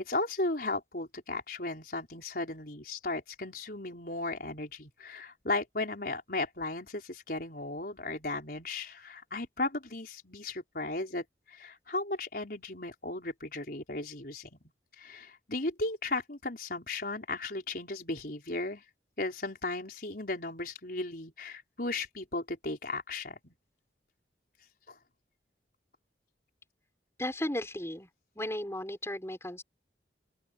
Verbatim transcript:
It's also helpful to catch when something suddenly starts consuming more energy. Like when my, my appliances is getting old or damaged, I'd probably s- be surprised at how much energy my old refrigerator is using. Do you think tracking consumption actually changes behavior? Because sometimes seeing the numbers really push people to take action. Definitely. When I monitored my